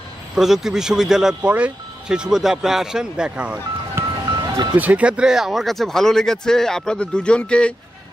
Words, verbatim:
প্রযুক্তি বিশ্ববিদ্যালয়ে পড়ে, সেই সুবাদে আপনারা আসেন, দেখা হয়। তো সেক্ষেত্রে আমার কাছে ভালো লেগেছে আপনাদের দুজনকে